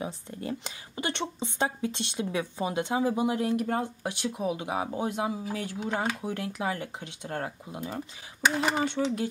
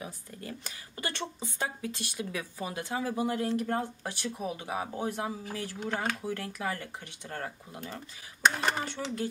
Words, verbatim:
göstereyim. Bu da çok ıslak bitişli bir fondöten ve bana rengi biraz açık oldu galiba. O yüzden mecburen koyu renklerle karıştırarak kullanıyorum. Buraya hemen şöyle geç